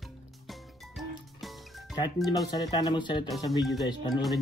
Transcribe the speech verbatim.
Kahit hindi magsalita na magsalita sa video guys, panoorin